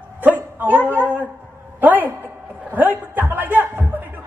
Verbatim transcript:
เฮ้ยเอาเฮ้ยเฮ้ยมึงจับอะไรเนี่ย